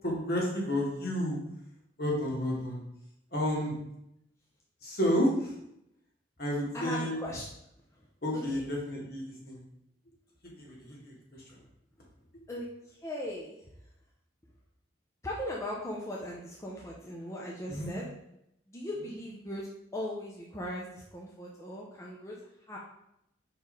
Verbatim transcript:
progressive of you. Blah, blah, blah, blah. Um, so I would I have a say, question. okay, definitely listening. Hit me with, hit me with the question. Okay. Talking about comfort and discomfort in what I just said, Mm-hmm. do you believe growth always requires discomfort, or can growth ha-